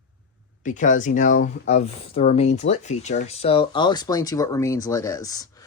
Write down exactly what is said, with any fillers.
because, you know, of the remains lit feature. So I'll explain to you what remains lit is.